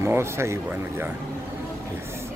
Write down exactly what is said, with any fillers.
hermosa y bueno, ya